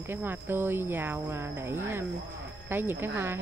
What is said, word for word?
Cái hoa tươi vào để lấy những cái hoa